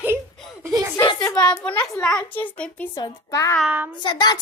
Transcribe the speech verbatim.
și să vă abonați la acest episod. Pa! Să dați